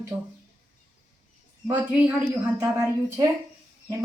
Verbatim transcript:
તો બધું હળિયું હંતા વાળ્યું છે ને